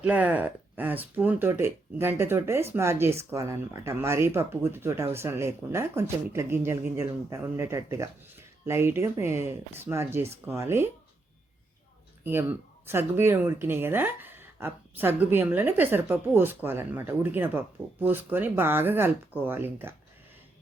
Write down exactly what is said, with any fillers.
ఇట్లా స్పూన్ తోటి గంటతోటే స్మాష్ చేసుకోవాలన్నమాట. మరీ పప్పు గుత్తితోటి అవసరం లేకుండా కొంచెం ఇట్లా గింజలు గింజలు ఉంటా ఉండేటట్టుగా లైట్గా స్మాష్ చేసుకోవాలి. ఇక సగ్గుబియ్యం ఉడికినాయి కదా, ఆ సగ్గుబియ్యంలోనే పెసరపప్పు పోసుకోవాలన్నమాట. ఉడికిన పప్పు పోసుకొని బాగా కలుపుకోవాలి. ఇంకా